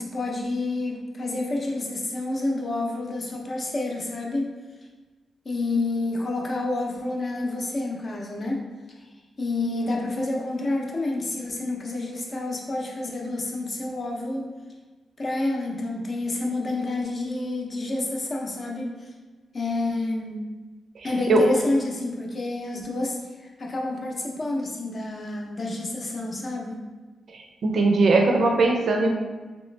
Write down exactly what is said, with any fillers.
pode fazer a fertilização usando o óvulo da sua parceira, sabe? E colocar o óvulo nela em você, no caso, né? E dá pra fazer o contrário também, que se você não quiser gestar, você pode fazer a doação do seu óvulo pra ela. Então tem essa modalidade de, de gestação, sabe? É, é bem Eu, interessante, assim, porque as duas acabam participando, assim, da, da gestação, sabe? Entendi. É que eu tava pensando em